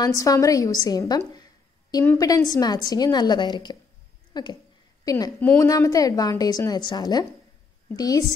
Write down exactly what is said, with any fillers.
Transformer use ചെയ്യുമ്പം impedance matching നല്ലതായിരിക്കും. Okay. പിന്നെ മൂന്നാമത്തെ അഡ്വാൻറ്റേജ് എന്ന് വെച്ചാൽ ഡി